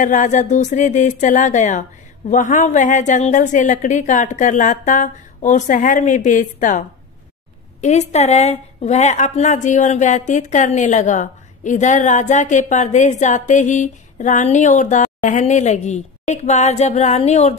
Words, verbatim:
राजा दूसरे देश चला गया। वहां वह जंगल से लकड़ी काट कर लाता और शहर में बेचता। इस तरह वह अपना जीवन व्यतीत करने लगा। इधर राजा के परदेश जाते ही रानी और दासी रहने लगी। एक बार जब रानी और